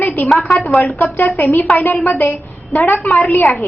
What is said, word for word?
दिमाखात वर्ल्ड कपच्या सेमीफायनलमध्ये धडक मारली आहे.